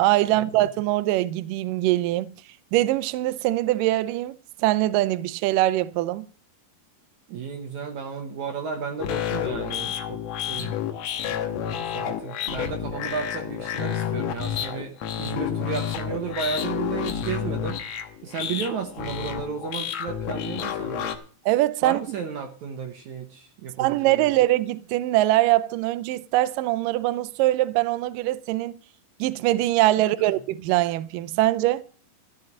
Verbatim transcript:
Ailem zaten orada ya, gideyim geleyim. Dedim şimdi seni de bir arayayım. Senle de hani bir şeyler yapalım. İyi güzel. Ben ama bu aralar ben de boşum yani. Çok şeyim yok. Müsaitim. Ben de kafamı dağıtacak bir şeyler istiyorum ya. Aslında bir İzmir turu yapsam ne olur? Bayağıdır buradayım, hiç gezmedim. Sen biliyorsun aslında buraları. O zaman bir şeyler planlayalım sonra. Evet, Var mı sen senin aklında bir şey, hiç sen yapabileceğim bir şey? nerelere gittin, neler yaptın? Önce istersen onları bana söyle. Ben ona göre senin gitmediğin yerlere göre bir plan yapayım. Sence?